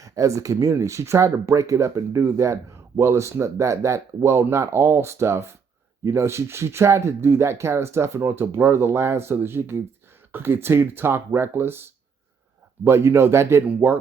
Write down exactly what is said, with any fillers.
as a community. She tried to break it up and do that. Well, it's not that that well, not all stuff. You know, she she tried to do that kind of stuff in order to blur the lines so that she could, could continue to talk reckless. But you know that didn't work.